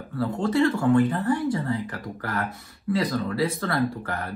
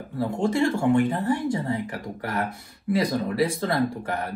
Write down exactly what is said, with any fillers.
ホテルとかもいらないんじゃないかとか、ね、そのレストランとか